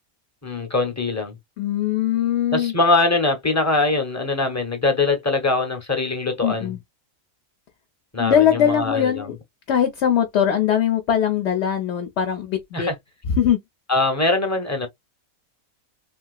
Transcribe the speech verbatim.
Hmm, kaunti lang. Tas Hmm. mga ano na, pinaka ayun ano namin, nagdadala talaga ako ng sariling lutuan. Mm. Namin yung Dala-dala mga mo ano lang. yun kahit sa motor, ang dami mo palang dala nun, parang bitbit. Ah, meron naman ano